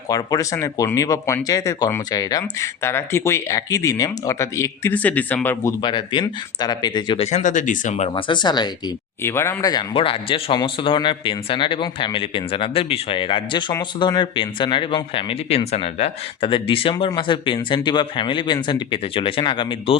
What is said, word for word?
কর্পোরেশনের কর্মী বা পঞ্চায়েতের কর্মচারীরা তারা ঠিক ওই একই দিনে অর্থাৎ একত্রিশে ডিসেম্বর বুধবারের দিন তারা পেতে চলেছেন তাদের ডিসেম্বর মাসের স্যালারিটি। এবার আমরা জানবো রাজ্যের সমস্ত ধরনের পেনশনার এবং ফ্যামিলি পেনশনারদের বিষয়ে। রাজ্যের সমস্ত ধরনের পেনশনার এবং ফ্যামিলি পেনশনাররা তাদের ডিসেম্বর মাসের পেনশনটি বা ফ্যামিলি পেনশনটি পেতে চলেছেন আগামী দোসরা